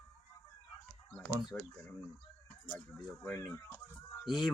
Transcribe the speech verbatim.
Mag-swag ka naman. Mag-video warning.